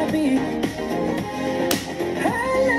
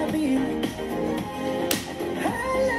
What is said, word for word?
(no speech)